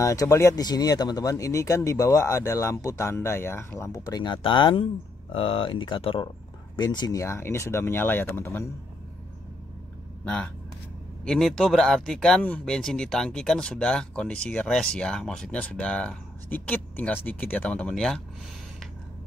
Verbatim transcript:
Nah, coba lihat di sini ya teman-teman. Ini kan di bawah ada lampu tanda ya, lampu peringatan, eh, indikator bensin ya. Ini sudah menyala ya teman-teman. Nah, ini tuh berarti kan bensin di tangki kan sudah kondisi rest ya. Maksudnya sudah sedikit, tinggal sedikit ya teman-teman ya.